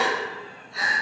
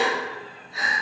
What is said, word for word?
(no speech)